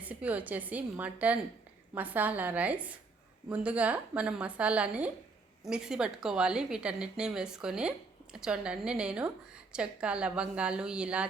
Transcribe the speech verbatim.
Recipe వచ్చేసి mutton masala rice. ముందుగా మనం మసాలాని మిక్సీ పట్టుకోవాలి. వీటన్నిటిని వేసుకొని చూడండి, నేను చెక్క, లవంగాలు, ఇలా